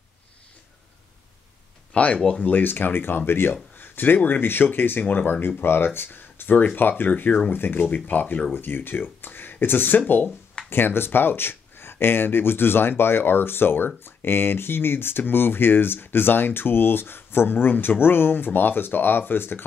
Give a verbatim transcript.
Hi, welcome to the latest CountyCom video. Today we're going to be showcasing one of our new products. It's very popular here and we think it'll be popular with you too. It's a simple canvas pouch and it was designed by our sewer, and he needs to move his design tools from room to room, from office to office to